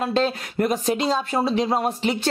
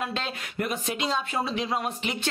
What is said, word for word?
అంటే మీకు setting option ఉంటుంది, దీనిపై క్లిక్